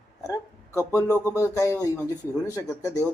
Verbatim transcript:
अरे कपल लोक काय म्हणजे फिरू नाही शकत का? देव